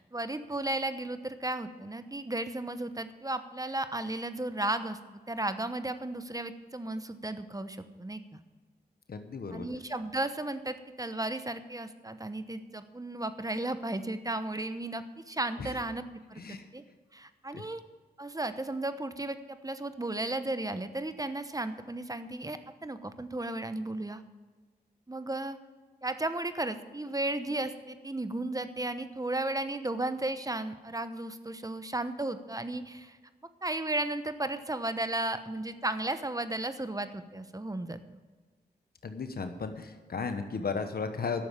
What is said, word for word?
त्वरित बोलायला गेलो तर काय होतं ना, की गैरसमज होतात किंवा आपल्याला आलेला जो राग असतो, त्या रागामध्ये आपण दुसऱ्या व्यक्तीचं मनसुद्धा दुखावू शकतो, नाही का? अगदी बरोबर. आणि शब्द असं म्हणतात, की तलवारीसारखे असतात आणि ते जपून वापरायला पाहिजे. त्यामुळे मी नक्कीच शांत राहणं प्रिफर करते. आणि असं आता समजा पुढची व्यक्ती आपल्यासोबत बोलायला जरी आले, तरी त्यांना शांतपणे सांगते, की "ए, आता नको, आपण थोड्या वेळाने बोलूया." मग अ, त्याच्यामुळे खरंच ती वेळ जी असते ती निघून जाते आणि थोड्या वेळाने दोघांचाही शां राग जो असतो शो शांत होतं आणि मग काही वेळानंतर परत संवादाला म्हणजे चांगल्या संवादाला सुरुवात होते, असं होऊन जातं. अगदी छान. पण काय आहे ना, की बऱ्याच वेळा काय होतं